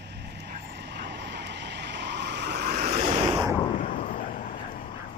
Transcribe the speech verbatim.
(no speech)